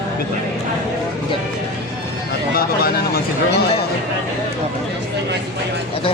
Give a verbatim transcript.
At mabababa na naman si Bro.